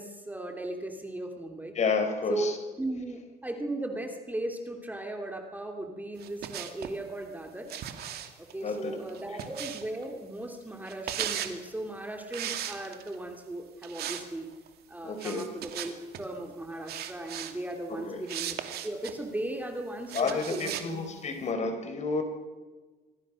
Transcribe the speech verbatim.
uh, delicacy of Mumbai. Yeah, of So course. mm, I think the best place to try a vada pav would be in this uh, area called Dadar. Okay, so Other. uh, Dadar is where most Maharashtrians live. So Maharashtrians are the ones who have obviously uh, come up Okay. with the whole term of Maharashtra, and they are the ones Okay. behind the history of it. So they are the ones who Are are they the famous. people who speak Marathi or?